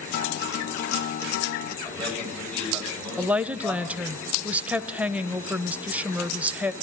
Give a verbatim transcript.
A lighted lantern was kept hanging over Mister Shimerda's head.